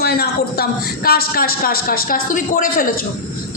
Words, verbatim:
সময় না করতাম, কাশ কাশ কাশ কাশ কাশ, তুমি করে ফেলেছো।